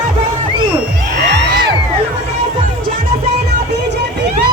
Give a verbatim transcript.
Telugu Desam Janasena BJP